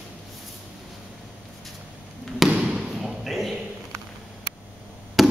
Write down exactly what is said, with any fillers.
một tí.